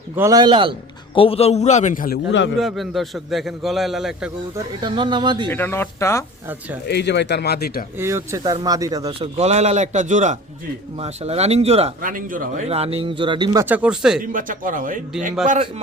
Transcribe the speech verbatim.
গলায় লাল কবুতর উড়াবেন, খালি উড়াবেন উড়াবেন দর্শক দেখেন গলায় লাল একটা কবুতর। এটা নর না মাদি? এটা নরটা। আচ্ছা এই যে ভাই তার মাদিটা, এই হচ্ছে তার মাদিটা দর্শক। গলায় লাল একটা জোড়া। জি মাশাআল্লাহ। রানিং জোড়া? রানিং জোড়া ভাই, রানিং জোড়া। ডিম বাচ্চা করছে? ডিম বাচ্চা করা ভাই, একবার